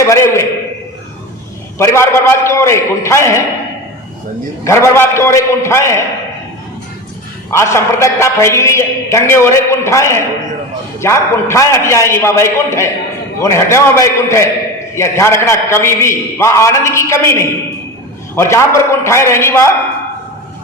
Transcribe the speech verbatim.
भरे हुए, परिवार बर्बाद क्यों हो रहे? कुंठाएं हैं, घर बर्बाद क्यों हो रहे? कुंठाएं हैं। आज सांप्रदायिकता फैली हुई है, दंगे हो रहे, कुंठाएं हैं। जहां कुंठाएं हट जाएंगी वहां वैकुंठ है, उन्हें हटे वहां वैकुंठ है। यह ध्यान रखना, कभी भी वहां आनंद की कमी नहीं। और जहां पर कुंठाएं रहेंगी वहां